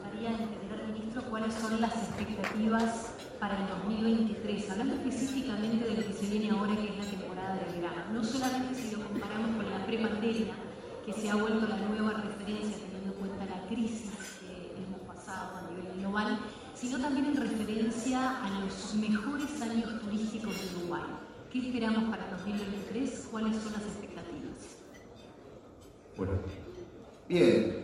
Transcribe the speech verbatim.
Señor Ministro, ¿cuáles son las expectativas para el dos mil veintitrés? Hablando específicamente de lo que se viene ahora, que es la temporada de verano. No solamente si lo comparamos con la prepandemia, que se ha vuelto la nueva referencia teniendo en cuenta la crisis que hemos pasado a nivel global, sino también en referencia a los mejores años turísticos de Uruguay. ¿Qué esperamos para el dos mil veintitrés? ¿Cuáles son las expectativas? Bueno, bien.